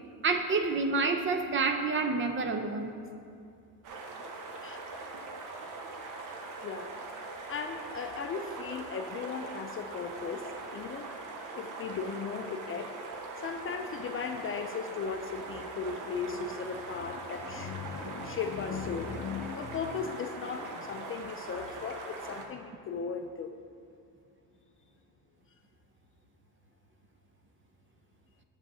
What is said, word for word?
and it reminds us that we are never alone. Yeah. And uh, I feel everyone has a purpose, even if we don't know it yet. Sometimes the divine guides us towards the people, places, or a path that sh- shape our soul. A purpose is not something we search for, it's something we grow into.